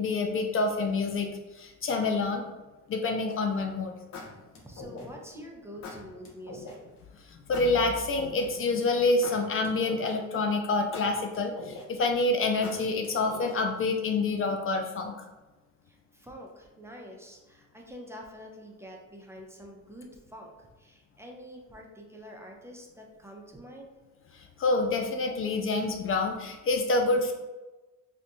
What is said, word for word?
Be a bit of a music chameleon depending on my mood. So, what's your go to music? For relaxing, it's usually some ambient electronic or classical. If I need energy, it's often upbeat indie rock or funk. Funk, nice. I can definitely get behind some good funk. Any particular artists that come to mind? Oh, definitely James Brown. He's the good